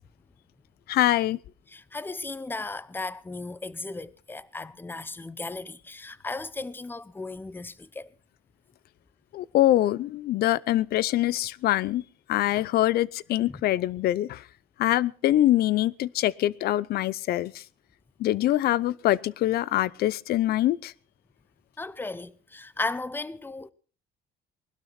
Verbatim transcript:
Hi. Have you seen the, that new exhibit uh, at the National Gallery? I was thinking of going this weekend. Oh, the Impressionist one. I heard it's incredible. I have been meaning to check it out myself. Did you have a particular artist in mind? Not really. I'm open to